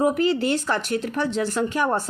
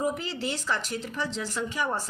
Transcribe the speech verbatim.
यूरोपीय देश का क्षेत्रफल, जनसंख्या व